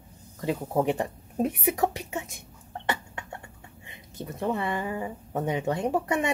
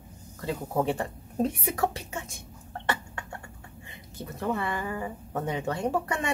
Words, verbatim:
그리고 거기다 믹스 커피까지. 기분 좋아. 오늘도 행복한 날.